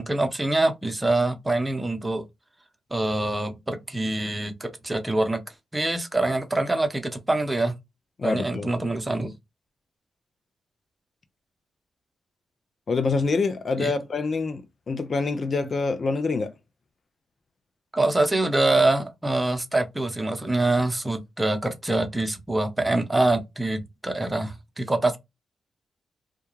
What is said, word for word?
Mungkin opsinya bisa planning untuk, eee, pergi kerja di luar negeri, sekarang yang tren kan lagi ke Jepang itu ya, Nah, banyak yang betul. teman-teman ke sana. Kalau dari Masnya sendiri ada Iya. planning untuk planning kerja ke luar negeri nggak? Kalau saya sih udah, eee, stabil sih, maksudnya sudah kerja di sebuah P M A di daerah di kota